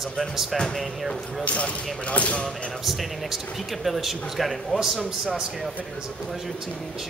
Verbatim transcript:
I'm Venomous Fat Man here with Real Talk Gamer dot com, and I'm standing next to Pika Bilic, who's got an awesome Sasuke outfit. It is a pleasure to meet you.